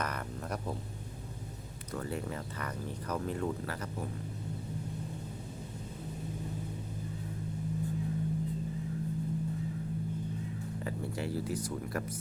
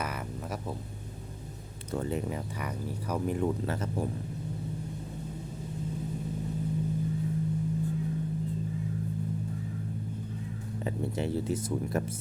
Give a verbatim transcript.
ตามนะครับผมตัวเลขแนวทางมีเข้ามีหลุดนะครับผมแอดมินใจอยู่ที่ศูนย์กับ